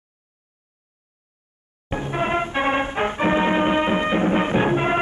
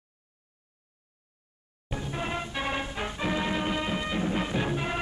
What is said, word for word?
(no speech)